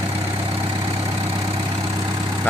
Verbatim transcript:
(no speech)